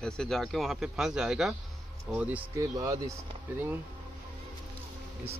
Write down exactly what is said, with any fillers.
ऐसे जाके वहाँ पे फंस जाएगा। और इसके बाद स्प्रिंग इस